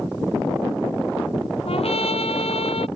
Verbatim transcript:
(no speech)